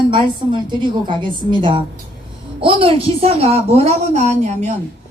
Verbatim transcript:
말씀을 드리고 가겠습니다. 오늘 기사가 뭐라고 나왔냐면